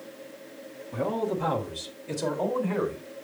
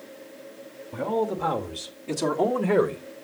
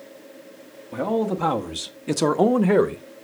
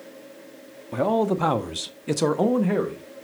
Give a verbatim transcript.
By all the powers, it's our own Harry.